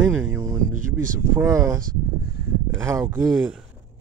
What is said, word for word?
You'd be surprised at how good